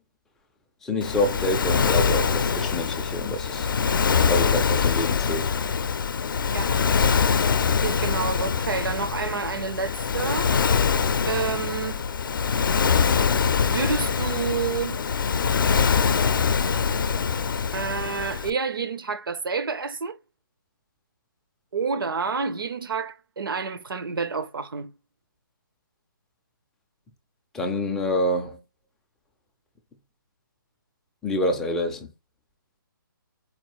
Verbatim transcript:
Es sind nicht Soft Data und also auch das Zwischenmenschliche und das ist, glaube ich, das, was im Leben zählt. Ja, geht genauso. Okay, dann noch einmal eine letzte. Ähm, würdest du äh, eher jeden Tag dasselbe essen oder jeden Tag in einem fremden Bett aufwachen? Dann äh, lieber dasselbe essen.